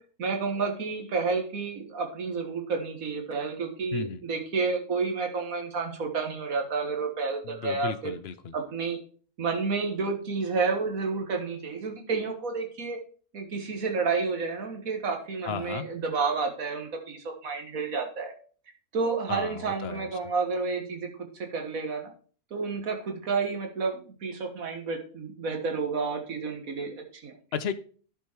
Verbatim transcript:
मैं कहूँगा कि पहल की अपनी ज़रूर करनी चाहिए पहल क्योंकि हुँ, हुँ। देखिए कोई मैं कहूँगा इंसान छोटा नहीं हो जाता अगर वो पहल कर रहा ब है या फिर बिल्कुल, बिल्कुल। अपनी मन में जो चीज़ है वो ज़रूर करनी चाहिए। क्योंकि कइयों को देखिए अ, किसी से लड़ाई हो जाए ना उनके काफ़ी मन हाँ, हाँ। में दबाव आता है, उनका पीस ऑफ माइंड हिल जाता है। तो हर हाँ, इंसान होता को है मैं ऐसा। कहूँगा अगर वो ये चीज़ें खुद से कर लेगा ना, तो उनका खुद का ही मतलब पीस ऑफ माइंड बेह बेहतर होगा और चीज़ें उनके लिए अच्छी होंगी। अच्छा